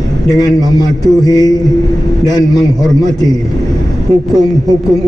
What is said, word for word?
dengan mematuhi dan menghormati hukum-hukum